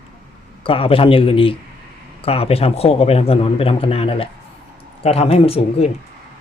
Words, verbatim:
ก็เอาไปทำอย่างอื่นอีกก็เอาไปทำโคกเอาไปทำถนนไปทำคะนานั่นแหละก็ทำให้มันสูงขึ้น